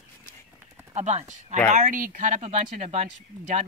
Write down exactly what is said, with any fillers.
A bunch. Right. I've already cut up a bunch and a bunch done